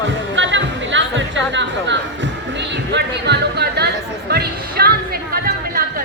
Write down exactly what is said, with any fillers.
कदम मिलाकर चलना होगा। नीली वर्दी वालों का दल बड़ी शान से कदम मिलाकर